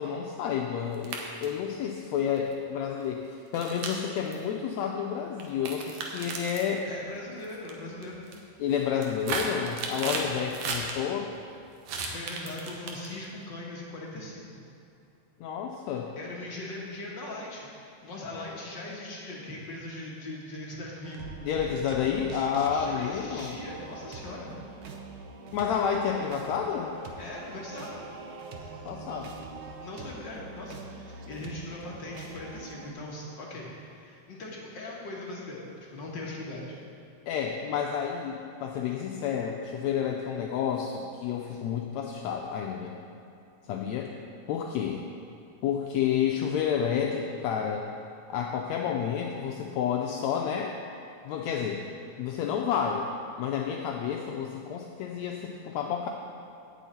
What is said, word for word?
Eu não saiba. Eu não sei se foi brasileiro. Pelo menos eu sei que é muito usado no Brasil. Eu não sei se ele é. É brasileiro, é brasileiro. Ele é brasileiro? A loja já começou? Foi fundado por Francisco Canhos em quarenta e cinco. Nossa! Era uma engenharia da Light. Nossa, a Light já existia, que é a empresa de, de, de eletricidade comigo. De eletricidade aí? Ah, não. Nossa senhora. Mas a Light é privatada? É, privatizada. Nossa. Não sou imobiliário, nossa. E a gente tirou a patente em quarenta e cinco, então, ok. Então, tipo, é a coisa brasileira. Tipo, não tem utilidade. É, mas aí, pra ser bem sincero, chuveiro elétrico é um negócio que eu fico muito assustado ainda. Sabia? Por quê? Porque chuveiro elétrico, cara, a qualquer momento você pode só, né? Quer dizer, você não vai, mas na minha cabeça você com certeza ia ser tipo papocar.